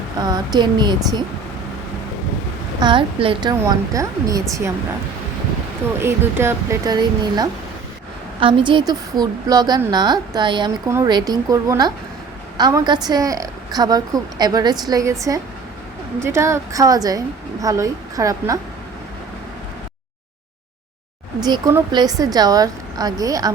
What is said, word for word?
Ten নিয়েছি আর platter ওয়ানটা নিয়েছি আমরা। তো এই দুইটা প্লেটারই নিলাম। আমি যেহেতু ফুড ব্লগার না, তাই আমি কোনো রেটিং করব না। আমার কাছে খাবার খুব অ্যাভারেজ লেগেছে, যেটা খাওয়া যায়, ভালোই, খারাপ না। যে কোনো প্লেসে যাওয়ার আগে